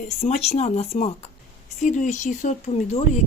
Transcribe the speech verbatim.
смачна на смак. Слідуючий сорт помідор,